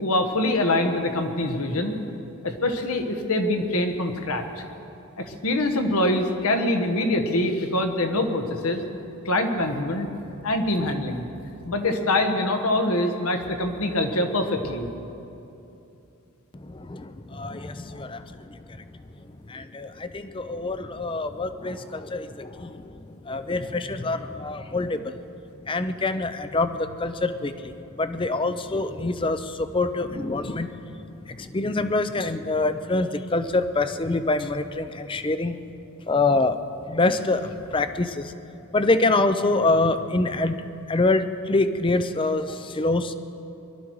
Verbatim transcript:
who are fully aligned with the company's vision, especially if they've been trained from scratch. Experienced employees can lead immediately because they know processes, client management, and team handling, but their style may not always match the company culture perfectly. Uh, yes, you are absolutely correct. And uh, I think uh, overall uh, workplace culture is the key, uh, where freshers are uh, moldable and can adopt the culture quickly, but they also need a supportive environment. Experienced employees can uh, influence the culture passively by monitoring and sharing uh, best uh, practices, but they can also uh, inadvertently create uh, silos